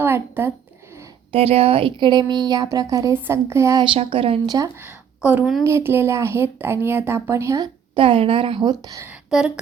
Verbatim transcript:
वाटतात. तर इकडे मी या प्रकारे सगळ्या अशा करंज्या करून घेतलेल्या आहेत आणि आता आपण ह्या तळणार आहोत. तर